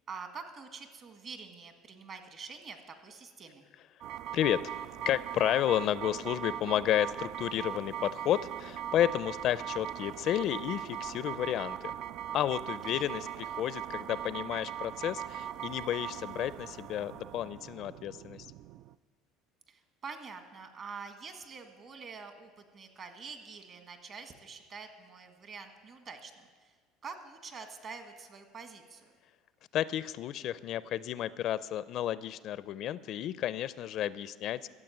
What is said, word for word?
А как научиться увереннее принимать решения в такой системе? Привет! Как правило, на госслужбе помогает структурированный подход, поэтому ставь четкие цели и фиксируй варианты. А вот уверенность приходит, когда понимаешь процесс и не боишься брать на себя дополнительную ответственность. Понятно. А если более опытные коллеги или начальство считает мой вариант неудачным, как лучше отстаивать свою позицию? В таких случаях необходимо опираться на логичные аргументы и, конечно же, объяснять,